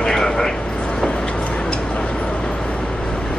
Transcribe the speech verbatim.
ください。